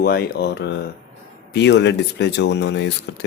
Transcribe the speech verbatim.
Y और P OLED display जो उन्होंने यूज़ करते